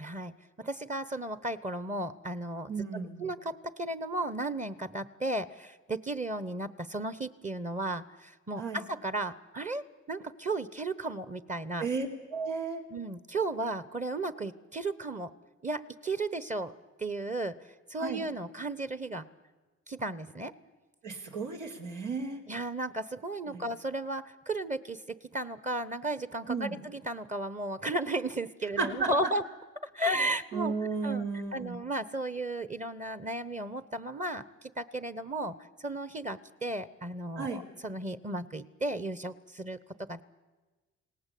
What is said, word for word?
はい。私がその若い頃も、あの、うずっとできん。なかったけれども、何年か経ってできるようになったその日っていうのは、もうはい。朝から、あれ、なんか今日いけるかもみたいな。ええ。うん、今日はこれうまくいけるかも、いや、いけるでしょうっていう、そういうはい。のを感じる日が来たんですね。え、すごいですね。いや、なんかすごいのはい。か、それは来るべきして来たのか、長い時間かかりすうん。ぎたのかはもうわからないんですけれども。うもう、うん、あの、ーん。ま、そういういろんな悩みを持ったまま来たけれども、その日が来て、あの、はい。その日うまくいって優勝することが